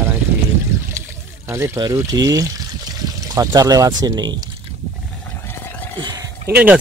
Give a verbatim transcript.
Sekarang di nanti baru dikocor lewat sini. Ini enggak